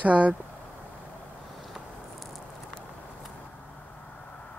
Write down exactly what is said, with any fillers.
tag